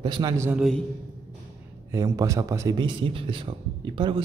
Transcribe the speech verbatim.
Personalizando aí. É um passo a passo aí bem simples, pessoal. E para você